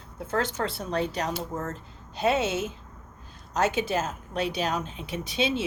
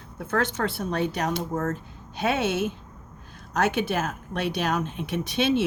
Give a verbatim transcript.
The first person laid down the word hey. I could da- lay down and continue